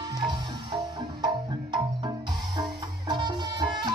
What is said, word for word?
(no speech)